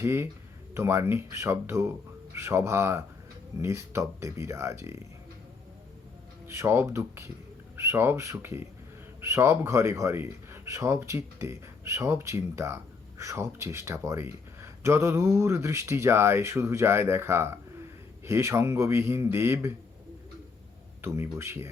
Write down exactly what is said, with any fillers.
যে তোমার নিঃশব্দ সভা নিস্তব্ধে বিরাজে। সব দুঃখে, সব সুখে, সব ঘরে ঘরে, সব চিত্তে, সব চিন্তা, সব চেষ্টা পরে, যত দূর দৃষ্টি যায় শুধু যায় দেখা, হে সঙ্গবিহীন দেব তুমি বসিয়ে